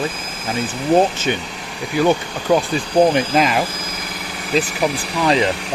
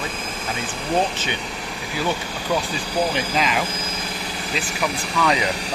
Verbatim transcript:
and he's watching. If you look across this bonnet now, this comes higher.